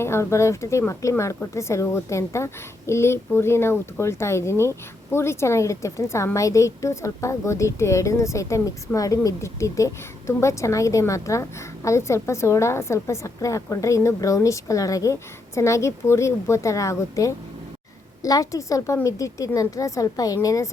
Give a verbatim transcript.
ಅವ್ರು ಬರೋ ಅಷ್ಟೊತ್ತಿಗೆ ಮಕ್ಳಿಗೆ ಮಾಡಿಕೊಟ್ರೆ ಸರಿ ಹೋಗುತ್ತೆ ಅಂತ ಇಲ್ಲಿ ಪೂರಿನ ಉತ್ಕೊಳ್ತಾ ಇದ್ದೀನಿ. ಪೂರಿ ಚೆನ್ನಾಗಿರುತ್ತೆ ಫ್ರೆಂಡ್ಸ್. ಆ ಮೈದೆ ಹಿಟ್ಟು ಸ್ವಲ್ಪ ಗೋಧಿ ಹಿಟ್ಟು ಎರಡನ್ನೂ ಸಹಿತ ಮಿಕ್ಸ್ ಮಾಡಿ ಮಿದ್ದಿಟ್ಟಿದ್ದೆ. ತುಂಬ ಚೆನ್ನಾಗಿದೆ ಮಾತ್ರ. ಅದಕ್ಕೆ ಸ್ವಲ್ಪ ಸೋಡಾ ಸ್ವಲ್ಪ ಸಕ್ಕರೆ ಹಾಕ್ಕೊಂಡ್ರೆ ಇನ್ನೂ ಬ್ರೌನಿಷ್ ಕಲರಾಗಿ ಚೆನ್ನಾಗಿ ಪೂರಿ ಉಬ್ಬೋ ಥರ ಆಗುತ್ತೆ. ಲಾಸ್ಟಿಗೆ ಸ್ವಲ್ಪ ಮಿದ್ದಿಟ್ಟಿದ ನಂತರ ಸ್ವಲ್ಪ ಎಣ್ಣೆನ